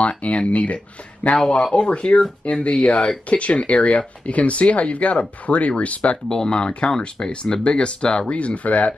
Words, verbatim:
and need it. Now uh, over here in the uh, kitchen area, you can see how you've got a pretty respectable amount of counter space, and the biggest uh, reason for that